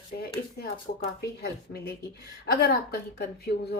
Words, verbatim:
इससे आपको काफ़ी हेल्प मिलेगी। अगर आप कहीं कंफ्यूज हो,